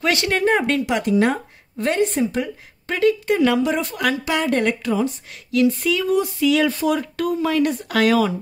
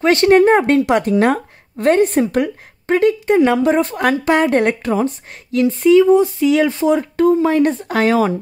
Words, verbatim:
Question என்ன அப்படினு பாத்தீங்கன்னா very simple. Predict the number of unpaired electrons in C O C L four two minus ion.